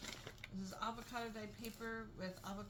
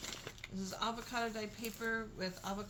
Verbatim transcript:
This is avocado dyed paper with avocado